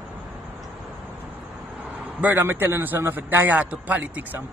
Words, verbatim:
Brother, I'm telling you something, for die hard to politics and